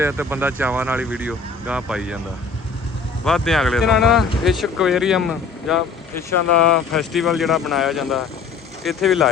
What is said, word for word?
ਤੇ ਬੰਦਾ ਚਾਵਾਂ ਨਾਲ ਹੀ ਵੀਡੀਓ ਗਾਂ ਪਾਈ ਜਾਂਦਾ। ਵੱਧਦੇ ਅਗਲੇ ਦਿਨ ਨਾ ਫਿਸ਼ ਐਕੁਆਰੀਅਮ ਜਾਂ ਫਿਸ਼ਾਂ ਦਾ ਫੈਸਟੀਵਲ ਜਿਹੜਾ ਬਣਾਇਆ ਜਾਂਦਾ ਇੱਥੇ ਵੀ